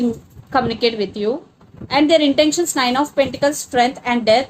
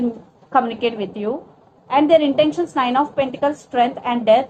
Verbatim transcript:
communicate with you. And their intentions, Nine of Pentacles, strength and death.